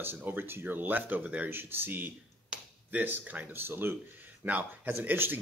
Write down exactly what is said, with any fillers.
And over to your left over there, you should see this kind of salute. Now, it has an interesting